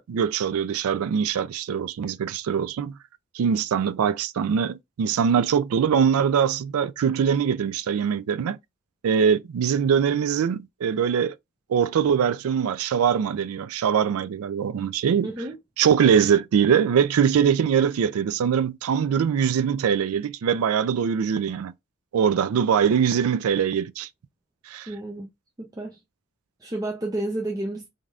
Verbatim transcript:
göç alıyor dışarıdan, inşaat işleri olsun, hizmet işleri olsun. Hindistanlı, Pakistanlı insanlar çok dolu ve onlar da aslında kültürlerini getirmişler yemeklerine. Ee, bizim dönerimizin e, böyle Orta Doğu versiyonu var. Şavarma deniyor. Şavarmaydı galiba onun şeyi. Hı hı. Çok lezzetliydi ve Türkiye'dekinin yarı fiyatıydı. Sanırım tam dürüm yüz yirmi T L yedik ve bayağı da doyurucuydu yani. Orada Dubai'de yüz yirmi T L yedik. Yani süper. Şubat'ta denize de girmiş,